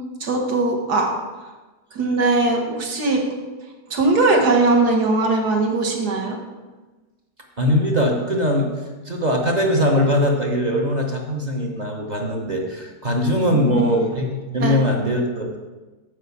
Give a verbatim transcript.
저도 아 근데 혹시 종교에 관련된 영화를 많이 보시나요? 아닙니다. 그냥 저도 아카데미상을 받았다길래 얼마나 작품성이 있나 하고 봤는데 관중은 뭐 음, 백 몇 명 네. 안 되어서